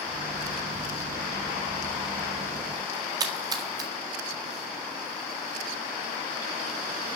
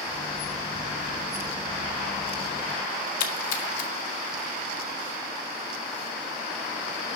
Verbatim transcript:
(no speech)